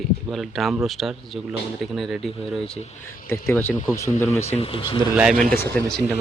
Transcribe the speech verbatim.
এবারে drum roaster যেগুলো আমাদের এখানে রেডি হয়ে রয়েছে দেখতে পাচ্ছেন, খুব সুন্দর মেশিন, খুব সুন্দর অ্যালাইনমেন্টের সাথে মেশিনটা